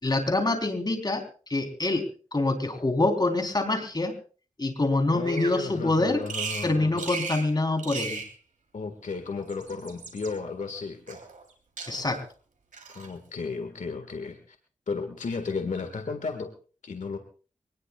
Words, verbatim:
la trama te indica que él como que jugó con esa magia y como no midió su poder, terminó contaminado por él. Ok, como que lo corrompió, algo así. Exacto. Ok, ok, ok. Pero fíjate que me la estás cantando y no lo,